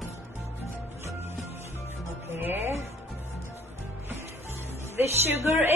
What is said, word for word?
Okay. The sugar